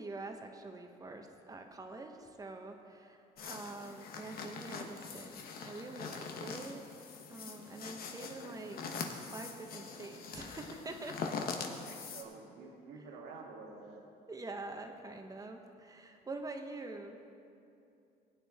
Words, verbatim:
U S actually for uh, college, so um, and I stayed in Livingston. I really liked it, um, and I stayed in like five different states. So you, you've been around a little bit. Yeah, kind of. What about you?